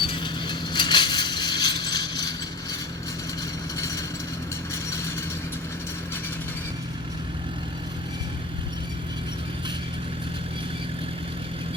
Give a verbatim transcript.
(no speech)